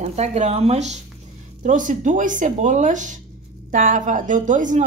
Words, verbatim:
setenta gramas. Trouxe duas cebolas, tava, deu dois reais e